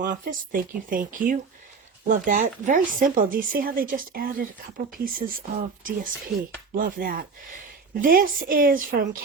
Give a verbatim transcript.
office. Thank you, thank you. Love that. Very simple. Do you see how they just added a couple pieces of D S P? Love that. This is from